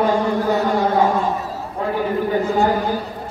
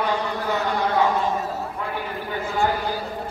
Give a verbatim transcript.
Gracias.